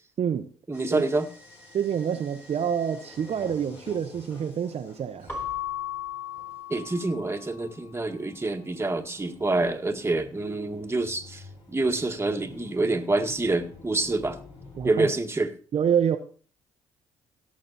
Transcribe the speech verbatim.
嗯，你说，你说，最近有没有什么比较奇怪的、有趣的事情可以分享一下呀？诶，最近我还真的听到有一件比较奇怪，而且嗯，又是又是和灵异有一点关系的故事吧？有没有哇，兴趣？有有有，